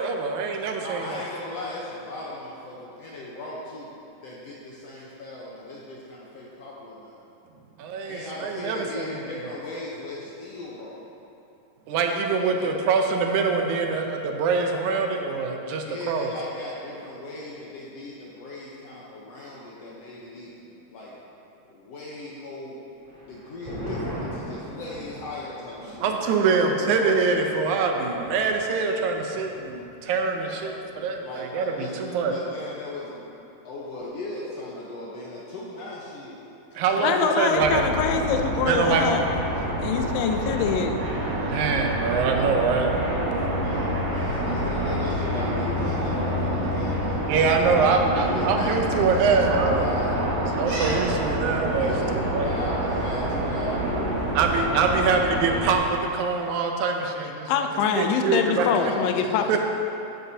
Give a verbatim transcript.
Ever. I ain't never seen that. Like even with the cross in the middle and then the, the braids around it, or just the cross? Yeah, I got different ways that they did the braids kind of around it that made it even like way more degree difference, just way higher touch. I'm too damn tender-headed for I'll be mad as hell trying to sit and tearing and shit for that. Like that'll be too much. Over a year or something ago, then a two nine shit. How long? I know that like kind of crazy that you brought it up, and you saying you tender-headed. Man, bro, I know, right? Yeah, I know. I, I, I'm used to it now. I'm so used to it now. I be, I be having to get popped with the comb, all type of shit. I'm crying. You said this phone. I'm going to get popped.